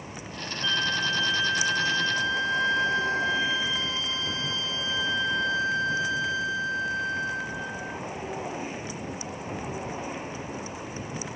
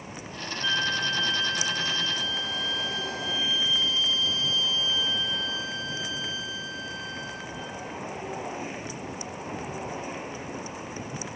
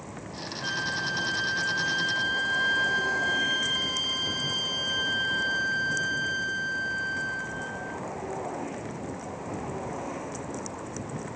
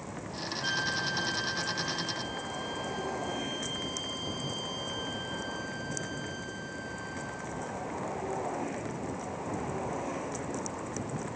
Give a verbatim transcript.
(no speech)